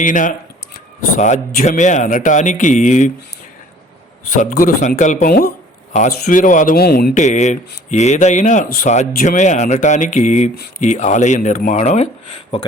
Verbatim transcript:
అయినా సాధ్యమే అనటానికి సద్గురు సంకల్పము ఆశీర్వాదము ఉంటే ఏదైనా సాధ్యమే అనటానికి ఈ ఆలయ నిర్మాణం ఒక